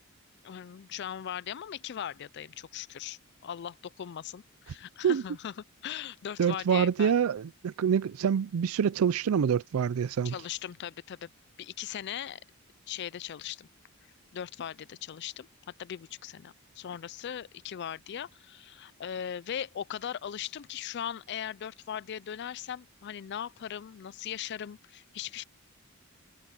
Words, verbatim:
Şu an vardiyam ama iki vardiyadayım çok şükür. Allah dokunmasın. Dört Dört vardiya yeter. vardiya ne- sen bir süre çalıştın ama dört vardiya sanki. Çalıştım tabii tabii. Bir iki sene şeyde çalıştım. Dört vardiyada çalıştım. Hatta bir buçuk sene. Sonrası iki vardiya. Ee, ve o kadar alıştım ki şu an eğer dört vardiyaya dönersem hani ne yaparım, nasıl yaşarım hiçbir